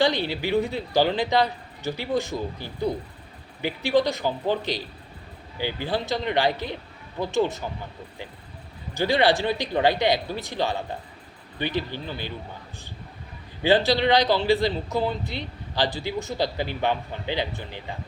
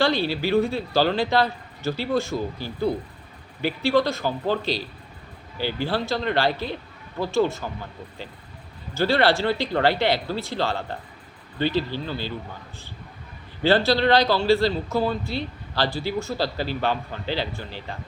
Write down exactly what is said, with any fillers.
তৎকালীন বিরোধী দলনেতা জ্যোতি বসু কিন্তু ব্যক্তিগত সম্পর্কে বিধানচন্দ্র রায়কে প্রচুর সম্মান করতেন। যদিও রাজনৈতিক লড়াইটা একদমই ছিল আলাদা, দুইটি ভিন্ন মেরুর মানুষ। বিধানচন্দ্র রায় কংগ্রেসের মুখ্যমন্ত্রী আর জ্যোতি বসু তৎকালীন বামফ্রন্টের একজন নেতা।